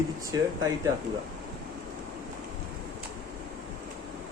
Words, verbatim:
തിരിച്ച് ടൈറ്റ് ആക്കുക.